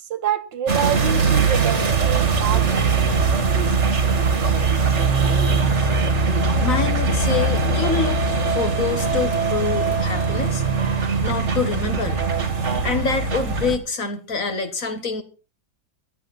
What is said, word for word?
So that realization protects our power. Mine say you look photos to prove happiness, not to remember it, and that would break some like something